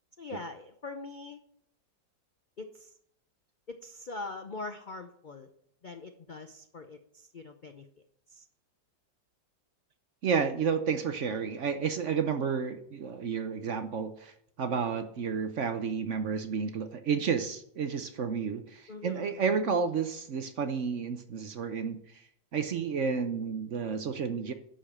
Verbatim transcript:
So yeah, for me, it's it's uh, more harmful than it does for its you know benefits. Yeah, you know, thanks for sharing. I, I s- I remember uh, your example about your family members being clo- inches inches from you, and I, Mm-hmm. I recall this this funny instances wherein I see in the social media